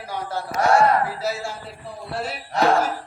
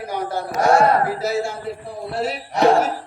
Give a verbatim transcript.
బిడ్డ ఇదంటే ఉన్నది